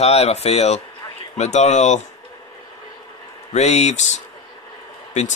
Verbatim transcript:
time, I feel. McDonnell, Reeves, been